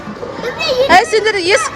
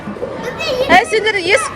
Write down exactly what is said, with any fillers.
Әй, сендер ес